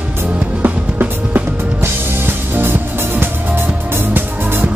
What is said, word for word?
(no speech)